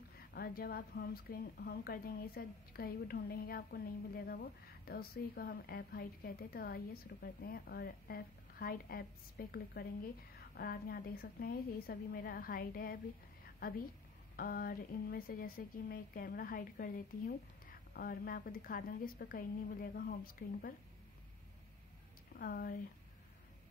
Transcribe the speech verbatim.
और जब आप होम स्क्रीन होम कर देंगे इसे कहीं भी ढूंढेंगे आपको नहीं मिलेगा वो, तो उसी को हम ऐप हाइड कहते हैं। तो आइए शुरू करते हैं और ऐप हाइड ऐप्स पे क्लिक करेंगे और आप यहाँ देख सकते हैं ये सभी मेरा हाइड है अभी अभी और इनमें से जैसे कि मैं कैमरा हाइड कर देती हूँ और मैं आपको दिखा दूँगी, इस पर कहीं नहीं मिलेगा होम स्क्रीन पर। और